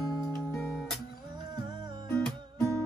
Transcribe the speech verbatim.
(no speech)